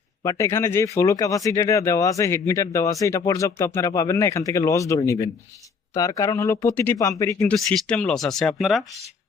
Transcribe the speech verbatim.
But এখানে যে flow ক্যাপাসিটিটা দেওয়া আছে, হেড মিটার দেওয়া আছে, এটা পর্যাপ্ত আপনারা পাবেন না, এখান থেকে লস ধরে নেবেন। তার কারণ হলো প্রতিটি পাম্পেরই কিন্তু সিস্টেম লস আছে। আপনারা